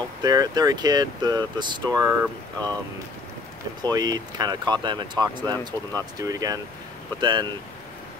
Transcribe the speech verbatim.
They're, they're a kid, the, the store um, employee kind of caught them and talked to them, mm-hmm. told them not to do it again. But then